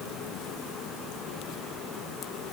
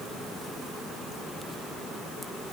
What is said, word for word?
(no speech)